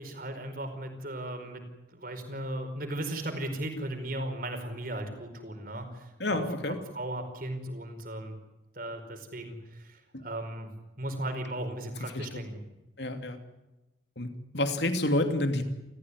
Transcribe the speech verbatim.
Ich halt einfach mit äh, mit weil ich 'ne 'ne gewisse Stabilität könnte mir und meiner Familie halt guttun, ne? Ja, Habe habe okay. Frau, habe Kind und, ähm, da deswegen, ähm, muss man halt eben auch 'n bisschen Das ist praktisch wichtig. denken. Ja, ja. Und was rätst du Leuten denn, die